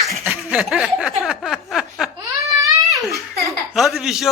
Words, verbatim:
Hadi bir şey